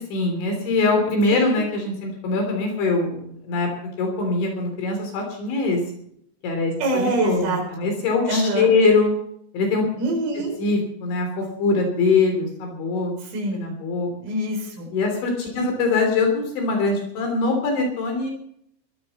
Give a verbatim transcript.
Sim, esse é o primeiro, né, que a gente sempre comeu, também foi o na época que eu comia quando criança só tinha esse, que era esse É, couve-flor. Então exato. esse é o Aham. cheiro, ele tem um Uhum. específico, né, a fofura dele, o sabor que fica Sim, na boca. isso. E as frutinhas, apesar de eu não ser uma grande fã, no panetone